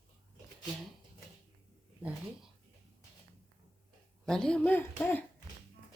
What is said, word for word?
ไหนไหนมาเร็วมามา